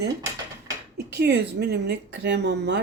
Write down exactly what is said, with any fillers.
iki yüz milimlik kremam var.